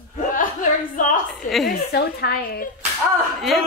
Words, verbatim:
Uh, they're exhausted. They're so tired. Oh.